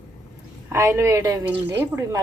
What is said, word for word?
Oil వేడైంది. ఇప్పుడు